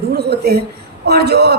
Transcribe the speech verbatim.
दूर होते हैं और जो